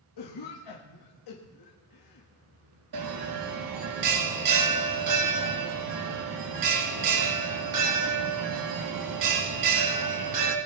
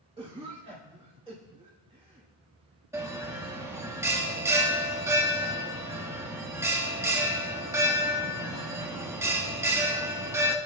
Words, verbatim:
(no speech)